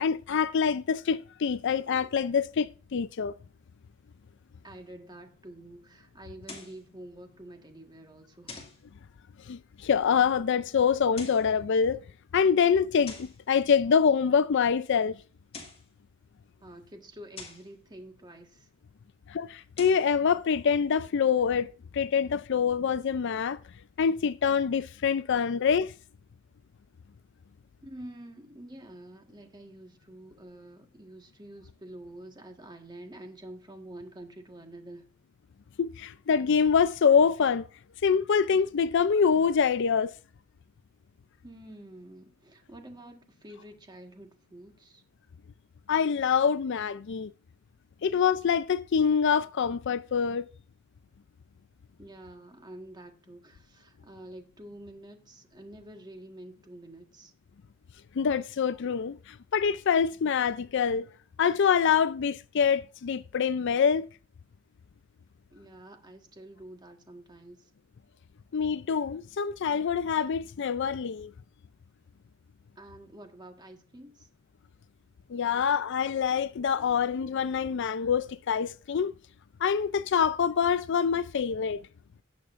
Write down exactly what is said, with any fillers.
and act like the strict te- I act like the strict teacher. I did that too. I even gave homework to my teddy bear also. Yeah, that so sounds adorable. And then check I check the homework myself. Uh, kids do everything twice. Do you ever pretend the floor uh, pretend the floor was a map and sit on different countries? Hmm, yeah, like I used to uh used to use pillows as island and jump from one country to another. That game was so fun. Simple things become huge ideas. Hmm. What about favorite childhood foods? I loved Maggie. It was like the king of comfort food. Yeah, and that too. Uh, like two minutes uh, never really meant two minutes. That's so true. But it felt magical. Also, I loved biscuits dipped in milk. Yeah, I still do that sometimes. Me too. Some childhood habits never leave. And what about ice creams? Yeah, I like the orange one and mango stick ice cream. And the choco bars were my favorite.